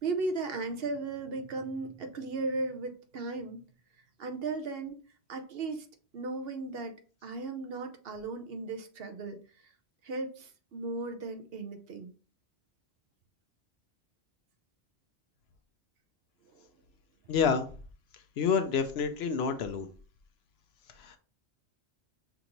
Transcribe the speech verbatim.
Maybe the answer will become uh, clearer with time. Until then, at least knowing that I am not alone in this struggle helps more than anything. Yeah, you are definitely not alone.